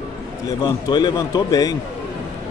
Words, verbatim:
Levantou e levantou bem.